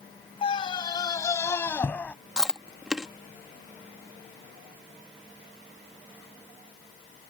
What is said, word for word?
(no speech)